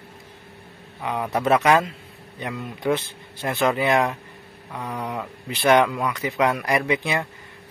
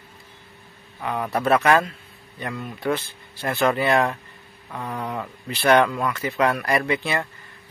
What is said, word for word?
uh, tabrakan, yang terus sensornya uh, bisa mengaktifkan airbagnya.